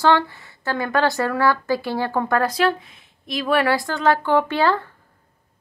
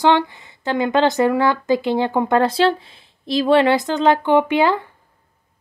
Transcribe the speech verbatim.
son, también para hacer una pequeña comparación. Y bueno, esta es la copia